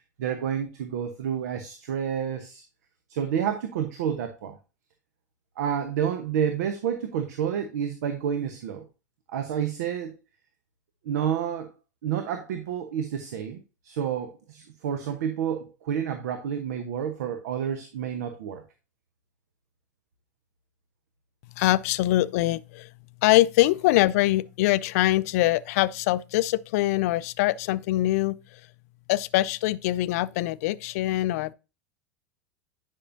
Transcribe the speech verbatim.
They're going to go through a stress, so they have to control that part. Uh, the on- the best way to control it is by going slow. As I said, not not all people is the same. So for some people, quitting abruptly may work. For others, may not work. Absolutely. I think whenever you- you're trying to have self discipline or start something new, especially giving up an addiction or